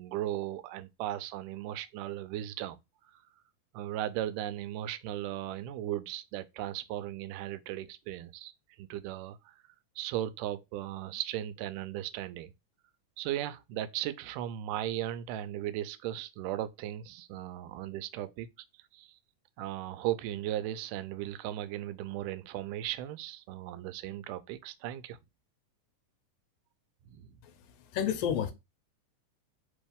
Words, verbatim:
grow and pass on emotional wisdom uh, rather than emotional uh, you know woods that transforming inherited experience into the source of uh, strength and understanding. So yeah, that's it from my end, and we discussed a lot of things uh, on this topic. Uh, hope you enjoy this, and we'll come again with the more informations uh, on the same topics. Thank you. Thank you so much.